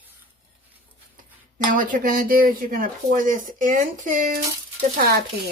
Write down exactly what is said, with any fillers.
Now what you're going to do is you're going to pour this into the pie pan.